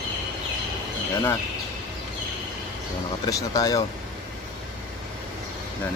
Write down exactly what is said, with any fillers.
Yan na. So naka-press na tayo. Yan.